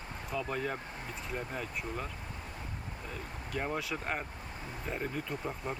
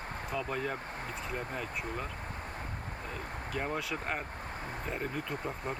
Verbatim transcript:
Qabaya bitkilerini ekiyorlar. Yavaş yavaş verimli topraklar